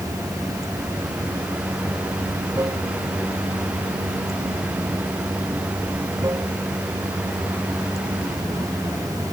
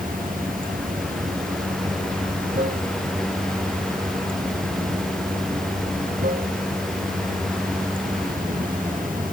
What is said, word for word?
(no speech)